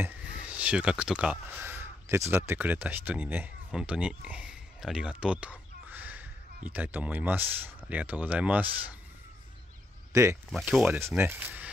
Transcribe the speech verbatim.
収穫とか手伝ってくれた人にね、本当にありがとうと言いたいと思います。ありがとうございます。で、まあ、今日はですね、